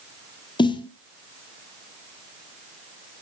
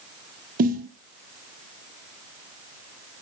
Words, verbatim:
(no speech)